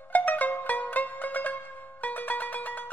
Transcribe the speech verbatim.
(no speech)